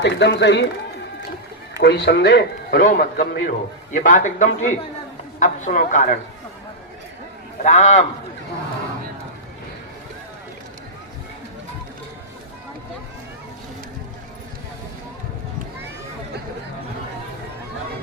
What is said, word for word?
एकदम सही, कोई समझे रो मत, गंभीर हो, ये बात एकदम ठीक। अब सुनो कारण। राम